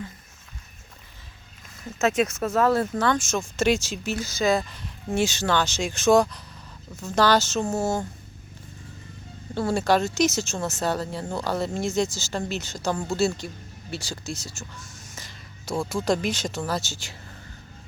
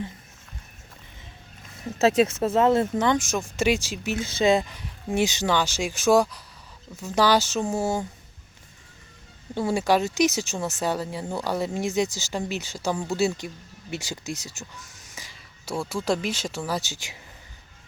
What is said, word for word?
Так як сказали нам, що втричі більше, ніж наше. Якщо в нашому, ну вони кажуть, тисячу населення, ну але мені здається, що там більше, там будинків більше як тисячу. То тут більше, то значить